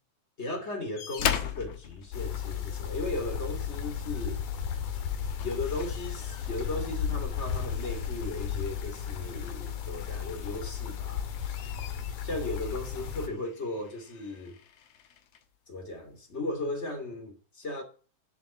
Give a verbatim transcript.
也要看你的公司的局限性是什么，因为有的公司是有的东西，有的东西是他们靠他们内部有一些就是怎么讲有优势吧。像有的公司特别会做，就是怎么讲？如果说像像